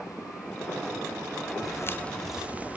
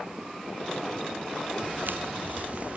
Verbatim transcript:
(no speech)